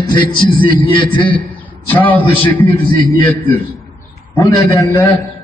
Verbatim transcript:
tekçi zihniyeti çağ dışı bir zihniyettir. Bu nedenle